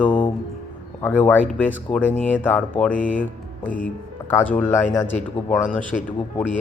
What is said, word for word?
তো আগে white base করে নিয়ে তারপরে ওই কাজল লাইনার যেটুকু পরানো সেটুকু পরিয়ে